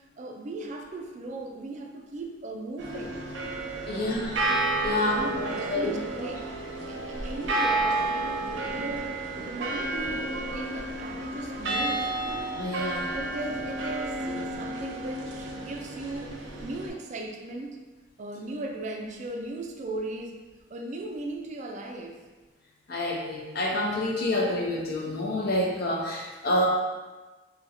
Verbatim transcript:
uh, we have to flow, we have to keep uh, moving. Yeah, yeah, Like well, like anywhere, you know, you, you don't you don't you don't think that you have to just move. yeah, It is it is uh, something which gives you new excitement, uh, new adventure, new stories, a new meaning to your life. I agree. I completely agree with you. No, like, uh, uh,